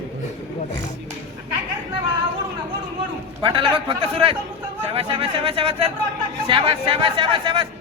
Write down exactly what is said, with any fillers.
पाटाला बघ फक्त सुरू आहे. शाबास शाबास शाबास शाबास चल. शाबास शाबास शाबास शाबास